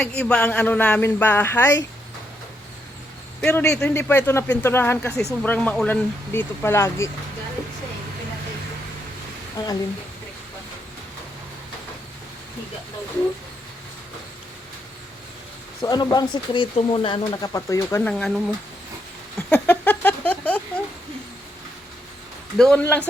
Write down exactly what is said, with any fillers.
Nag-iba ang ano namin bahay. Pero dito hindi pa ito napinturahan kasi sobrang maulan dito palagi. Galit siya eh, pinatay ko. Ang alin? Higa daw ko. So ano ba ang sekreto mo na ano nakapatuyo ka ng ano mo? Doon lang sa